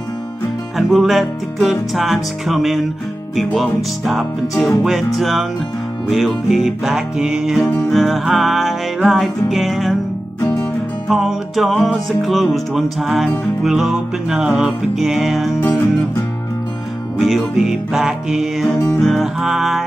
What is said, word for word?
and we'll let the good times come in. We won't stop until we're done. We'll be back in the high life again. All the doors are closed one time, we'll open up again. We'll be back in the high